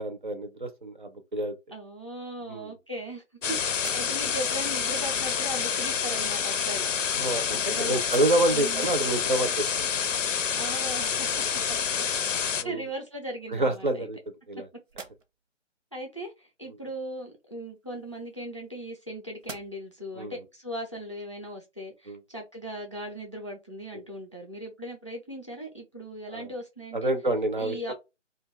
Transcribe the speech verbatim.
అంత నిద్రొస్తుంది ఆ బుక్ చదివితే. ఓహ్! హ్మ్. ఓకే. అయితే మీకెప్పుడైనా నిద్ర పట్టినప్పుడు ఆ బుక్ తీస్తారనమాట ఒకసారి. ఆ! అంటే నేను చదువుదామని తీస్తాను. అది నిద్ర పట్టేస్తది. ఆ! హ్మ్. రివర్స్‌లో రివర్స్‌లో జరిగిందనమాట అయితే. జరుగుతుంది ఇలా. అయితే హ్మ్. ఇప్పుడు హ్మ్, కొంతమందికేంటంటే ఈ సెంటెడ్ క్యాండిల్సు అంటే హ్మ్. సువాసనలు ఏవైనా వస్తే హ్మ్. చక్కగా గాఢ నిద్ర పడుతుంది హ్మ్. అంటూ ఉంటారు. మీరెప్పుడైనా ప్రయత్నించారా? ఇప్పుడు ఆ! ఎలాంటివొస్తున్నాయంటే అదేంటో అండి నా ఈ విషయం అప్